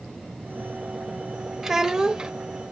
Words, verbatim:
Mommy.